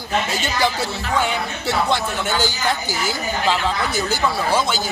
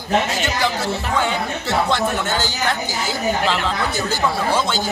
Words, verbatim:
để giúp cho kênh của em, kênh của anh Sài Gòn Daily phát triển và, và có nhiều clip hơn nữa, quay nhiều